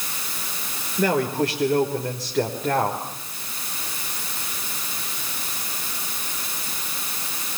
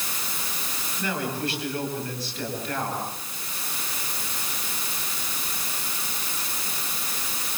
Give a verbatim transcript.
Now he pushed it open and stepped out.